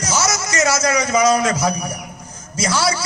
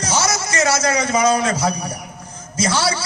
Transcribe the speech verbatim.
भारत के राजा रजवाड़ाओं ने भाग लिया। बिहार